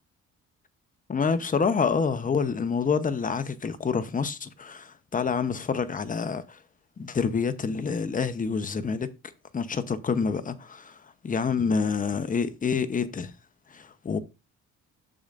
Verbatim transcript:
ما بصراحة اه هو الموضوع ده اللي عاكك الكورة في مصر. تعالى يا عم اتفرج على دربيات ال- الأهلي والزمالك، ماتشات القمة بقى. يا عم آه، ايه ايه ايه ده؟